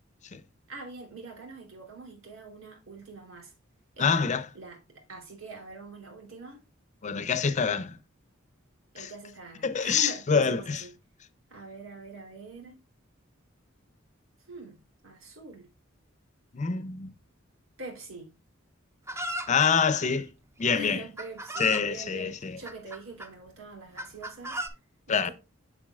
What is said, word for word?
Sí. Ah, bien, mira, acá nos equivocamos y queda una última más. Ah, Esta, mira. la, la- así que, a ver, vamos la última. Bueno, el que hace esta gana. El que hace esta gana. Vale. Decimos así. A ver, a ver, a ver. Hmm, azul. Mm. Pepsi. Ah, sí. Bien, bien. Pepsi, Sí, bien, sí, bien. sí. Yo que te dije que me gustaban las gaseosas. Claro. ¿Viste?